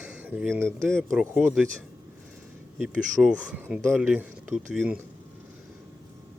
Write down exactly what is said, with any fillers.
він іде, проходить і пішов далі. Тут він